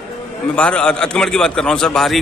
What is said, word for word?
मैं बाहर अतिक्रमण की बात कर रहा हूँ सर, बाहरी